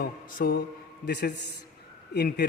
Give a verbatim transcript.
So this is inferior